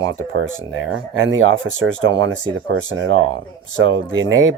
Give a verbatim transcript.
want the person there, and the officers don't want to see the person at all. So the enabler